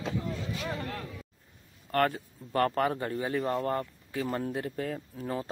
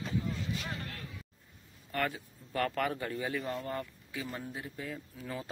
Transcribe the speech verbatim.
आज बापार घड़ियाली बाबा के मंदिर पे नौ